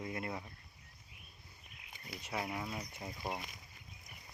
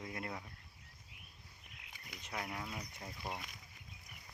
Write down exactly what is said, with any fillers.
ดูกันดีกว่าครับชายน้ำชายคลอง